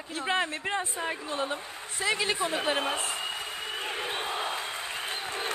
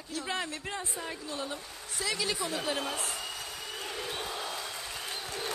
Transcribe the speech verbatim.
İbrahim Bey biraz sakin olalım. Sevgili konuklarımız.